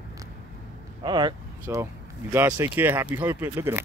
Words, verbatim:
All right, so you guys take care. Happy herping. Look at him.